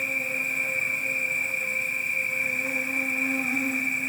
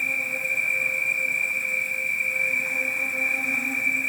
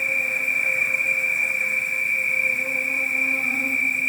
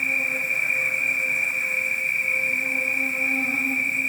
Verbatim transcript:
(no speech)